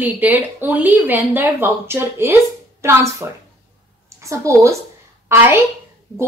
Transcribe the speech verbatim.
completed only when the voucher is transferred. Suppose I